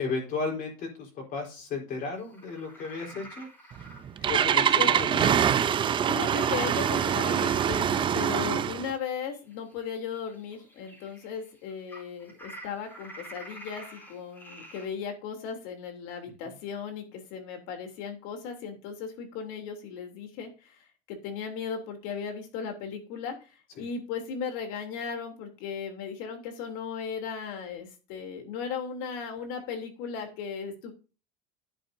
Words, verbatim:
¿Eventualmente tus papás se enteraron de lo que habías hecho? ¿Cómo les contaste? Pues, eh, una vez no podía yo dormir, entonces, eh, estaba con pesadillas y con que veía cosas en el la habitación y que se me aparecían cosas, y entonces fui con ellos y les dije que tenía miedo porque había visto la película Sí. y, pues, sí me regañaron porque me dijeron que eso no era, este, no era una una película que estu